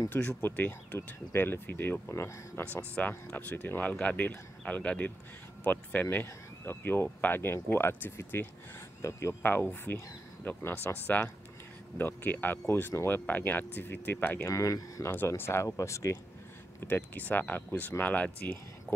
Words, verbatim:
Toujours porter toute belle vidéo pour nous dans ce sens ça. Absolument, nous allons regarder, regarder porte fermée. Donc, il n'y a pas de gros activité. Donc, il n'y a pas ouvert. Donc, dans ce sens ça. Donc, à cause de nous, pas d'activité, pas de monde dans la zone ça. Parce que peut-être que ça à cause de maladie.